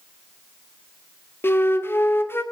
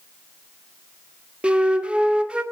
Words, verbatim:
(no speech)